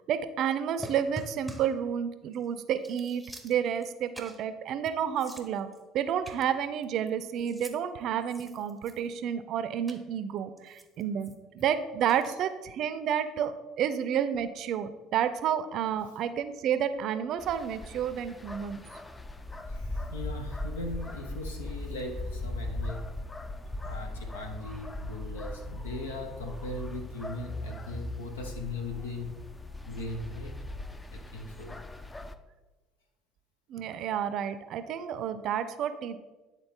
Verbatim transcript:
Like animals live with simple rules rules. They eat, they rest, they protect, and they know how to love. They don't have any jealousy, they don't have any competition or any ego in them. That that's the thing that uh, is real mature. That's how uh, I can say that animals are mature than humans. Yeah, even if you see like some animal, uh, chimpanzee, gorillas, they are compared with human as they both are similar with the brain, right? I think so. Yeah, yeah, right. I think uh, that's what te-